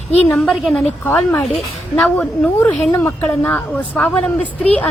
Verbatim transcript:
ಈ ನಂಬರ್ಗೆ ನನಗೆ ಕಾಲ್ ಮಾಡಿ ನಾವು ನೂರು ಹೆಣ್ಣು ಮಕ್ಕಳನ್ನ ಸ್ವಾವಲಂಬಿ ಸ್ತ್ರೀ